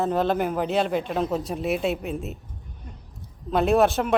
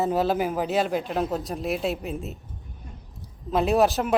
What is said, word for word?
దానివల్ల మేము వడియాలు పెట్టడం కొంచెం లేట్ అయిపోయింది. మళ్ళీ వర్షం